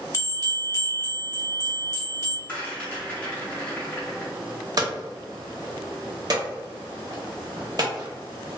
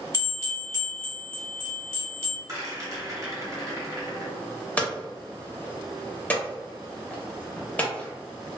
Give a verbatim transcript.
(no speech)